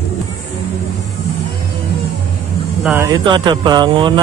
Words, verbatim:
Nah, itu ada bangunan